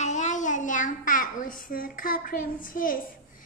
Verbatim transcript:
还要有两百五十克 cream cheese。